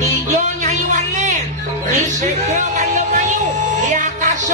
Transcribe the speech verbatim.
Iyo Nyai Wane, Risik Galuh Mayu, ya